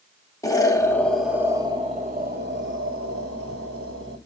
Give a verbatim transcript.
(no speech)